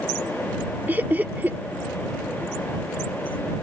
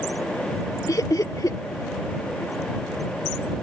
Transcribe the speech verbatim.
(no speech)